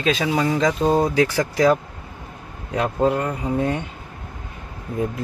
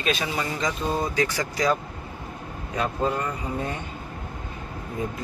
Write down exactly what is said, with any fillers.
application मांगा तो देख सकते हैं आप यहाँ पर हमें वेब